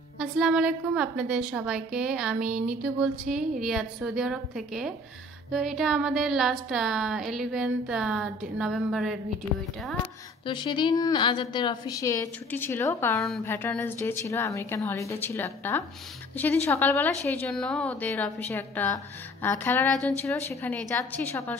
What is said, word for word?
আসসালামু আলাইকুম আপনাদের সবাইকে আমি নিতু বলছি রিয়াদ সৌদি আরব থেকে। তো এটা আমাদের লাস্ট ইলেভেন্থ নভেম্বরের ভিডিও এটা। তো সেদিন আজাদের অফিসে ছুটি ছিল কারণ ভেটারানস ডে ছিল, আমেরিকান হলিডে ছিল একটা। তো সেদিন সকালবেলা সেই জন্য ওদের অফিসে একটা খেলার আয়োজন ছিল, সেখানে যাচ্ছি সকাল